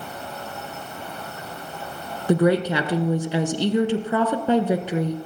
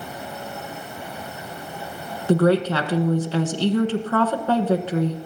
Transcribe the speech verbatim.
The great captain was as eager to profit by victory